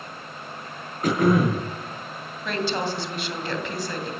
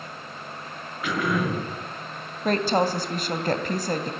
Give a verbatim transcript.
Fate tells us we shall get peace